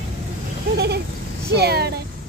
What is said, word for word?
shade